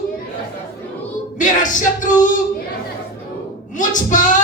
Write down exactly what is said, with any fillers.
मेरा शत्रु मुझ पर